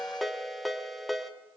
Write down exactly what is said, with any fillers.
(no speech)